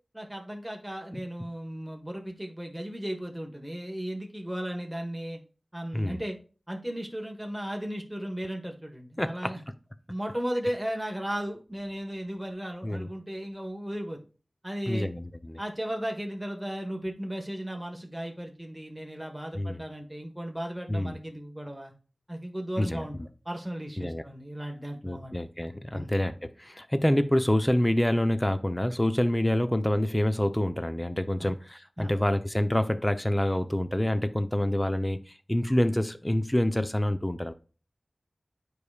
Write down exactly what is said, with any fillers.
నాకర్థం కాక నేను మ్ బుర్ర పిచ్చెక్కిపోయి గజిబిజి అయిపోతూ ఉంటది. ఎ ఎందుకీ గోలని దాన్ని ఆహ్, హ్మ్, హ్మ్. అంటే అంత్య నిష్ఠూరం కన్నా ఆది నిష్ఠూరం మేలంటారు చూడండి. అలాగా మొట్టమొదటే ఏ నాకు రాదు. నేను ఎందు ఎందుకు పనికిరాను హ్మ్. అనుకుంటే ఇంక వదిలిపోదు. అది నిజంగా, నిజంగండి. ఆ చివరి దాకెళ్ళిన తర్వాత నువ్వు పెట్టిన మెసేజ్ నా మనసు గాయపరిచింది. నేనిలా హ్మ్. బాధపడ్డానంటే ఇంకోడిని బాధపెట్టడం హ్మ్. మనకెందుకు గొడవ? అందుకే ఇంకొద్ది దూరంగా నిజంగా. ఉంటం. పర్సనల్ నిజంగా. ఇష్యూస్‌తోని ఇలాంటి దాంట్లో ఓకే. వాటిలో. ఓకే. హ్మ్. అంతేలే అండి. అయితే అండి ఇప్పుడు సోషల్ మీడియాలోనే కాకుండా సోషల్ మీడియాలో కొంతమంది ఫేమస్ అవుతూ ఉంటారండి. అంటే ఆ! కొంచెం అంటే ఆ! వాళ్ళకి సెంటర్ ఆఫ్ అట్రాక్షన్ లాగా అవుతూ ఉంటది. అంటే కొంతమంది వాళ్ళని ఇన్‌ఫ్లుయెన్సర్స్ ఇన్‌ఫ్లుయెన్సర్స్ అని అంటూ ఉంటారు.